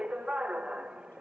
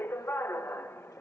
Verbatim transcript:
environment.